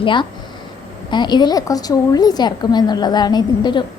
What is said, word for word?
ഇല്ല. ഇതിൽ കുറച്ച് ഉള്ളി ചേർക്കുമെന്നുള്ളതാണ് ഇതിൻ്റെ ഒരു